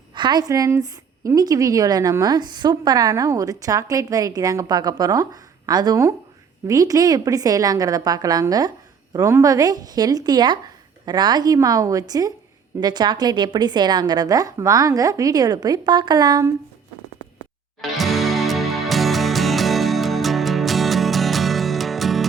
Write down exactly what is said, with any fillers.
Hi friends, இன்றைக்கி வீடியோவில் நம்ம சூப்பரான ஒரு சாக்லேட் வெரைட்டி தாங்க பார்க்க போகிறோம். அதுவும் வீட்டிலே எப்படி செய்யலாங்கிறத பார்க்கலாங்க. ரொம்பவே ஹெல்த்தியாக ராகி மாவு வச்சு இந்த சாக்லேட் எப்படி செய்யலாங்கிறத வாங்க வீடியோவில் போய் பார்க்கலாம்.